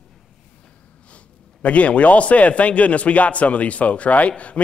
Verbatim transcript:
Again, we all said, thank goodness we got some of these folks, right? I mean,